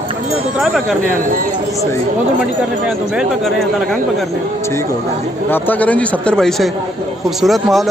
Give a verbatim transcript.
मंडियां तो ट्राई पे करने हैं सही उधर मंडी करने पे हैं तो बेल पे कर रहे हैं तलगंग पे कर रहे हैं ठीक हो गया रब्ता करें जी सत्तर बाईस है खूबसूरत माल